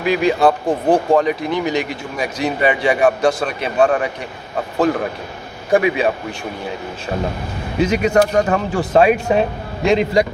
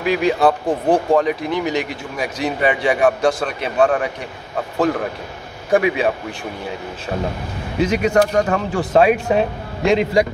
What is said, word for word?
कभी भी आपको वो क्वालिटी नहीं मिलेगी जो मैगजीन बैठ जाएगा, आप दस रखें, बारह रखें, आप फुल रखें, कभी भी आपको इशू नहीं आएगी इंशाल्लाह। इसी के साथ साथ हम जो साइड्स हैं ये रिफ्लेक्ट